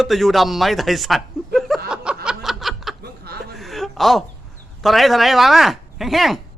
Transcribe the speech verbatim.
ตยูดำไม้ไทสันเอาเท่าไหร่เท่าไหร่มาไหมแห้ง